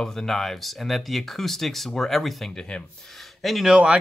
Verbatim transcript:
of the Knives, and that the acoustics were everything to him. And you know, I